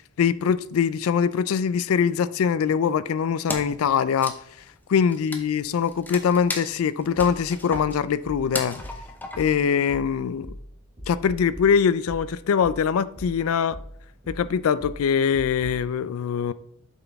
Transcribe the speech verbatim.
dei, pro- dei, diciamo, dei processi di sterilizzazione delle uova che non usano in Italia, quindi sono completamente, sì, è completamente sicuro mangiarle crude. E, cioè, per dire, pure io, diciamo, certe volte la mattina è capitato che... eh,